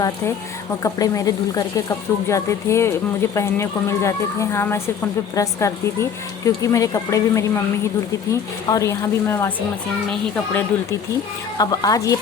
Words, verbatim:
बात है और कपड़े मेरे धुल करके कब सूख जाते थे, मुझे पहनने को मिल जाते थे। हाँ, मैं सिर्फ उन पे प्रेस करती थी क्योंकि मेरे कपड़े भी मेरी मम्मी ही धुलती थी और यहाँ भी मैं वॉशिंग मशीन में ही कपड़े धुलती थी। अब आज ये